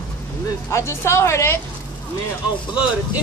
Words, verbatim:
Listen. I just told her that. Man, on blood.